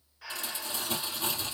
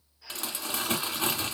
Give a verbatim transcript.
(no speech)